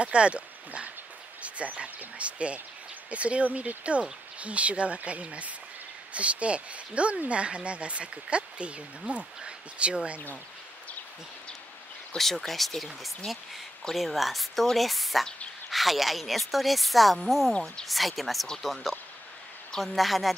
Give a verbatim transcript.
プラカードが実は立ってまして、それを見ると品種が分かります。そしてどんな花が咲くかっていうのも一応あの、ね、ご紹介してるんですね。これはストレッサ、早いね。ストレッサもう咲いてます。ほとんどこんな花